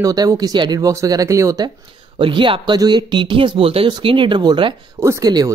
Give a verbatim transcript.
होता है वो किसी एडिट बॉक्स वगैरह के लिए होता है, और ये आपका जो ये टीटीएस बोलता है, जो स्क्रीन रीडर बोल रहा है, उसके लिए होता है।